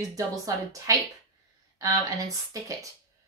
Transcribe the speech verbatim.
use double-sided tape um, and then stick it